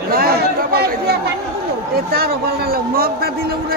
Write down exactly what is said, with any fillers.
তার মগদা দিলে